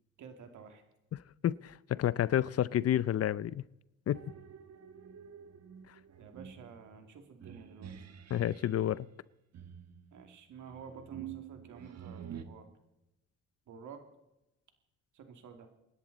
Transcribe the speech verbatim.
كده تلاتة واحد. شكلك هتخسر كتير في اللعبة دي. يا باشا هنشوف الدنيا دلوقتي. ماشي دورك. ماشي، ما هو بطل مسلسل كيامة الطوبار؟ براق. سيبك من السؤال ده.